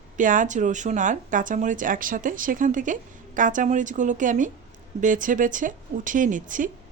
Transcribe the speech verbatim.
পেঁয়াজ, রসুন আর কাঁচামরিচ একসাথে, সেখান থেকে কাঁচামরিচগুলোকে আমি বেছে বেছে উঠিয়ে নিচ্ছি।